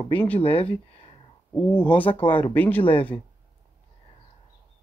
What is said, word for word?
bem de leve, o rosa claro, bem de leve.